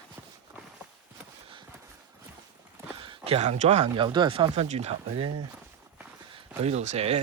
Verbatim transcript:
其實行左行右都係翻返轉頭嘅啫，佢呢度寫。